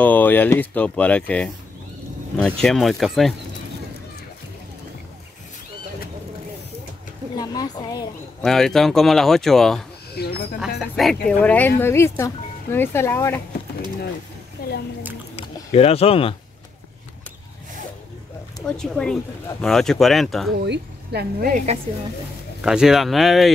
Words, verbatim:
Ya listo para que nos echemos el café. La masa era. Bueno, ahorita son como las ocho. ¿O? Hasta ver qué hora es, no he visto. No he visto la hora. ¿Qué hora son? ocho y cuarenta. Bueno, ocho y cuarenta. Uy, las nueve casi. ¿No? Casi las nueve.